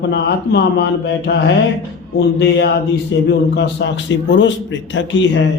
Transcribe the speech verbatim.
अपना आत्मा मान बैठा है, उन देह आदि से भी उनका साक्षी पुरुष पृथक ही है।